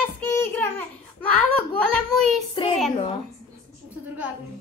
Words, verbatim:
igramy. Malo golemu i sredno. Co druga?